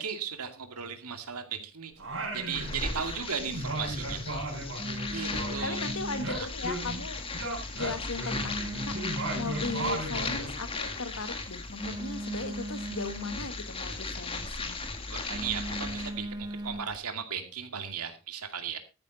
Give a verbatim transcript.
Ki sudah ngobrolin masalah backing nih. Jadi jadi tahu juga nih informasinya. Tapi nanti lanjut ya, kamu jelasin tentang mobil finance. Aku tertarik deh. Maksudnya sebenarnya itu tuh sejauh mana gitu mobil finance? Ini ya, kalau bisa bikin mungkin komparasi sama banking paling ya bisa kali ya.